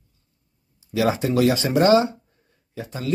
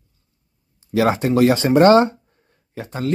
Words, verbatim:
Ya las tengo ya sembradas, ya están listas.